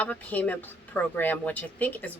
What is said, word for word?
have a payment program, which I think is